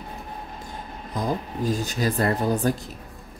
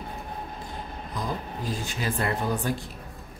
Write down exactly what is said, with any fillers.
Ó, e a gente reserva elas aqui.